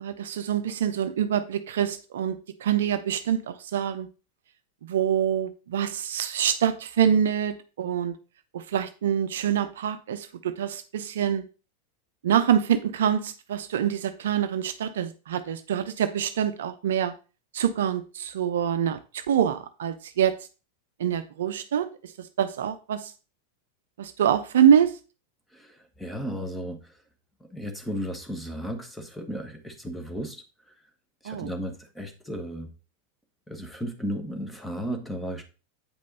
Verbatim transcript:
äh, dass du so 'n bisschen so 'n Überblick kriegst und die kann dir ja bestimmt auch sagen, wo was stattfindet und wo vielleicht 'n schöner Park ist, wo du das bisschen nachempfinden kannst, was du in dieser kleineren Stadt es hattest. Du hattest ja bestimmt auch mehr Zugang zur Natur als jetzt in der Großstadt. Ist das das auch, was was du auch vermisst? Ja, also, jetzt, wo du das so sagst, das wird mir e echt so bewusst. Ich hatte Oh. damals echt, äh, also fünf Minuten mit 'm Fahrrad, da war ich